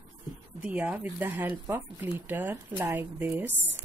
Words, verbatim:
diya with the help of glitter like this.